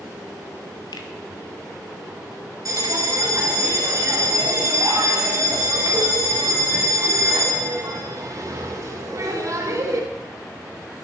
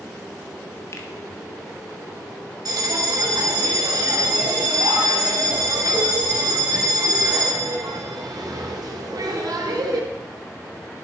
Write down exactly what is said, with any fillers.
(no speech)